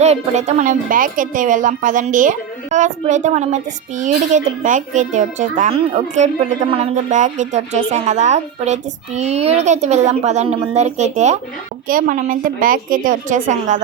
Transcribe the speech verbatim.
ఇప్పుడైతే మనం బ్యాక్ అయితే వెళ్దాం పదండి. ఇప్పుడైతే మనమైతే స్పీడ్గా అయితే బ్యాక్ అయితే వచ్చేస్తాం. ఓకే ఇప్పుడైతే మనమైతే బ్యాక్ అయితే వచ్చేసాం కదా. ఇప్పుడైతే స్పీడ్గా అయితే వెళ్దాం పదండి ముందరికి అయితే. ఓకే మనమైతే బ్యాక్ అయితే వచ్చేసాం కదా.